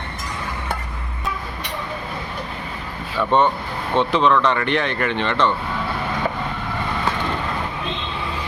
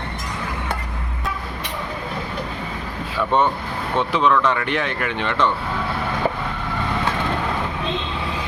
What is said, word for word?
അപ്പോൾ കൊത്തു പൊറോട്ട റെഡിയായി കഴിഞ്ഞു കേട്ടോ.